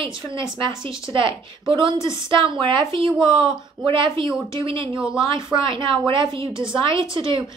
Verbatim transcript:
from this message today, but understand wherever you are, whatever you're doing in your life right now, whatever you desire to do,